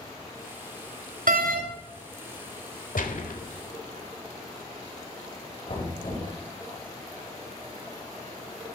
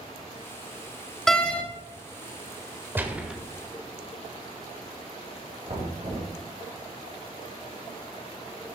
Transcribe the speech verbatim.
(no speech)